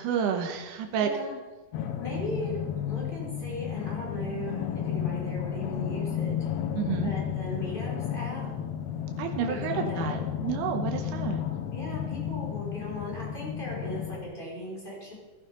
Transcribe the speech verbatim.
Ugh, I bet. Yeah, maybe look and see, and I don't know if anybody there would even use it, Mhm. but the Meetups app, I've have never you heard tried of that? that. No, what is that? Yeah, people will get online. I think there is like a dating section